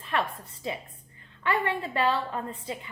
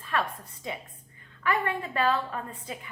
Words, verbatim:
house of sticks. I rang the bell on the stick house.